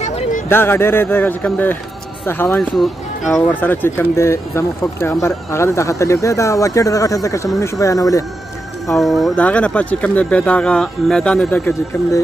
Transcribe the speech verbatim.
دا غډېره د چې کوم د صحابان شو او ورسره چې کوم د زموږ خوږ پیغمبر هغه د ختلې دی دا واقع ډېره غټه ځکه چې موږ نشو بیانولی او د هغې نه پس چې کوم دی بیا دغه میدان دی که چې کوم دی